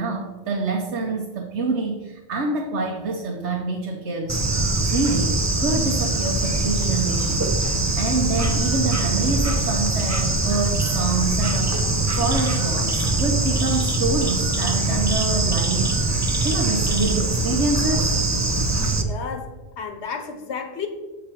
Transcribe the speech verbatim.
Now, the lessons, the beauty, and the quiet wisdom that nature gives really could disappear for future generations. And then even the memories of sunset, bird songs, and the forest walks would become stories rather than the life, you know, the lived experiences. Yes, and that's exactly